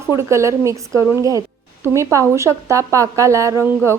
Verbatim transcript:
Food colour mix करून घ्यायचा। तुम्ही पाहू शकता पाकाला रंग